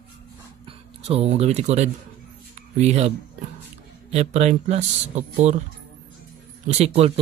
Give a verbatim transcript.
So gamitin ko red. We have f prime plus of four is equal to